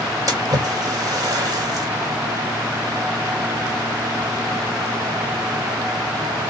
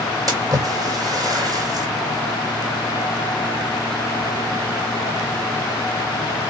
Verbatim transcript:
(no speech)